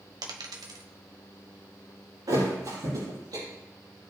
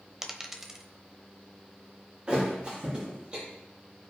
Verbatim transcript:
(no speech)